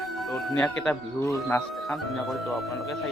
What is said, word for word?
তো ধুনীয়াকৈ এটা বিহু নাচ দেখাম ধুনীয়া কৰি, তো আপোনালোকে চাই